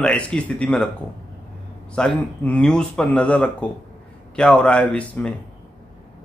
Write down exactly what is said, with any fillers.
इसकी स्थिति में रखो, सारी न्यूज़ पर नज़र रखो क्या हो रहा है विश्व में।